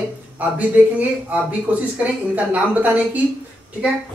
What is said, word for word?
आप भी देखेंगे, आप भी कोशिश करें इनका नाम बताने की, ठीक है।